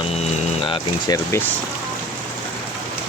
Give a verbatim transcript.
ang aking service.